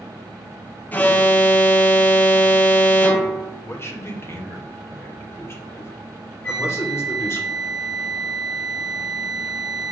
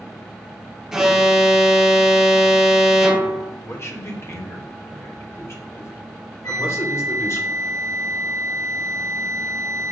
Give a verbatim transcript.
What should be cleaner? Unless it is the disc.